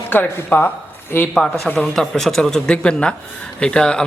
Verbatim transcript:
আরেকটি পা, এই পাটা সাধারণত আপনারা সচরাচর দেখবেন না। এটা